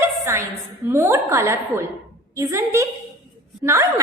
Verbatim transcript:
signs more colorful, isn't it? Now